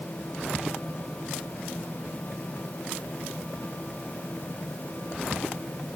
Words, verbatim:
(no speech)